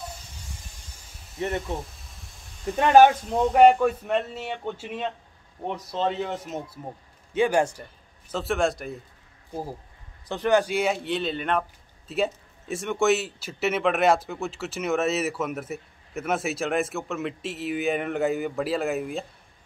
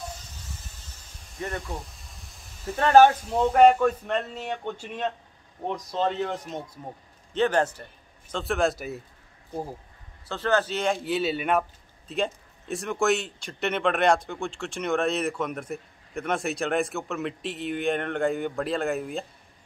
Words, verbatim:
ये देखो कितना डार्क स्मोक है, कोई स्मेल नहीं है, कुछ नहीं है। और सॉरी ये स्मोक स्मोक ये बेस्ट है, सबसे बेस्ट है ये। ओहो सबसे बेस्ट ये है, ये ले लेना आप, ठीक है। इसमें कोई छिट्टे नहीं पड़ रहे हाथ पे, कुछ कुछ नहीं हो रहा है। ये देखो अंदर से कितना सही चल रहा है। इसके ऊपर मिट्टी की हुई है, लगाई हुई है, बढ़िया लगाई हुई है।